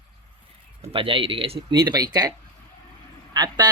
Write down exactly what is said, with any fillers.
Tempat jahit dia kat sini. Ni tempat ikat. Atas